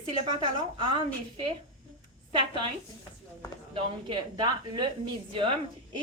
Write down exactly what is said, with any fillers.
C'est le pantalon, en effet, satin, donc dans le médium. Et